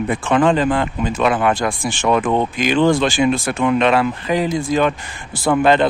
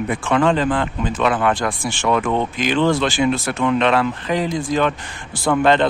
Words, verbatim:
به کانال من. امیدوارم هر جا هستین شاد و پیروز باشین. دوستتون دارم خیلی زیاد. دوستان بعد از